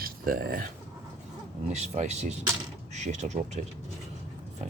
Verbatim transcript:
there, and this face is shit. I dropped it.